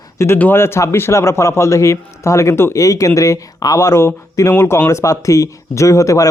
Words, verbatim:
যদি দু হাজার ছাব্বিশ সালে আমরা ফলাফল দেখি তাহলে কিন্তু এই কেন্দ্রে আবারও তৃণমূল কংগ্রেস প্রার্থী জয়ী হতে পারে